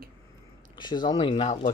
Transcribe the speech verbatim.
She's only not looking